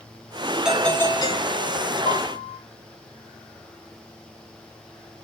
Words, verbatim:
(no speech)